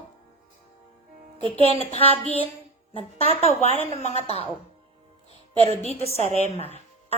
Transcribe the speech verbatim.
Kay Kenneth Hagin, nagtatawanan ng mga tao. Pero dito sa Rema,